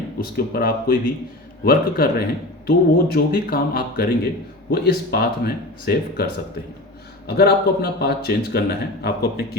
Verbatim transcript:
उसके ऊपर आप कोई भी वर्क कर रहे हैं तो वो जो भी काम आप करेंगे वो इस पाथ में सेव कर सकते हैं। अगर आपको अपना पाथ चेंज करना है, आपको अपने